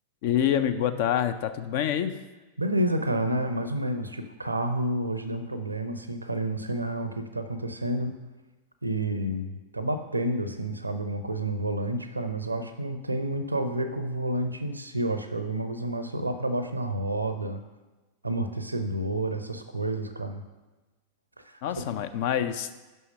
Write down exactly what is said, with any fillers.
E aí, amigo, boa tarde. Tá tudo bem aí? Beleza, cara, né? Mais ou menos. Tipo, carro hoje deu um problema, assim, cara, eu não sei na real o que que tá acontecendo. E tá batendo, assim, sabe, alguma coisa no volante, cara, mas eu acho que não tem muito a ver com o volante em si. Eu acho que é alguma coisa mais lá pra baixo na roda, amortecedor, essas coisas, cara. Nossa, mas, mas